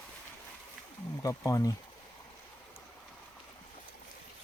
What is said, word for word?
का पानी